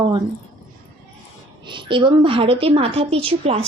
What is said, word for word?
এবং ভারতে মাথাপিছু প্লাস্টিক